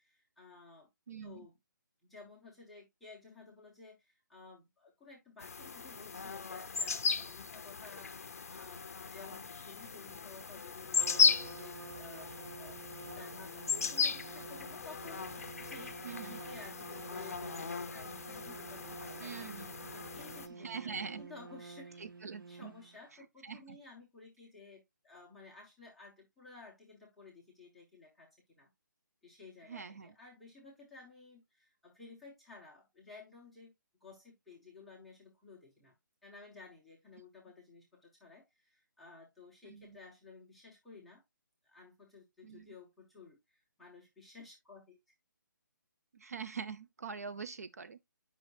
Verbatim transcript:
আ তো হুম। যেমন হচ্ছে যে কে একজন হয়তো বলল যে আ কোন একটা বাক্যের মধ্যে বলছিল যে আচ্ছা আ মিথ্যা কথা আ যেমন সে নিজেও মিথ্যা কথা বলল, মিথ্যা কথা বলতে আ আ তার এরকম যখন কিছু একটা হলো তখন সেই হুম, হুম। মেয়েটি আরকি বলে বসে যে এটা মিথ্যা কথা বলতে আপনার ভালো লাগে। হুম। আ এই যে হ্যাঁ, জিনিসটা হ্যাঁ। এগুলো তো অবশ্যই ঠিক বলেছেন। সমস্যা। তো হ্যাঁ, প্রথম হ্যাঁ। এই আমি করি কি যে আ মানে আসলে আর্ট পুরা আর্টিকেলটা পড়ে দেখি যে এটাই কি লেখা আছে কিনা। সেই জায়গা হ্যাঁ, থেকে। হ্যাঁ। আর বেশিরভাগ ক্ষেত্রে আমি আ ভেরিফাইড ছাড়া র‍্যান্ডম যে গসিপ পেজ এগুলো আমি আসলে খুলেও দেখি না। কারণ আমি জানি যে এখানে হুম, হুম। উল্টাপাল্টা জিনিসপত্র ছড়ায়। আ তো সেই হুম, হুম। ক্ষেত্রে আসলে আমি বিশ্বাস করি না। আনফরচুনেটলি হুম। যদিও প্রচুর মানুষ বিশ্বাস করে। হ্যাঁ, হ্যাঁ। করে অবশ্যই করে।